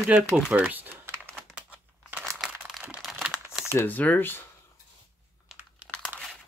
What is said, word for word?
Deadpool first. Scissors.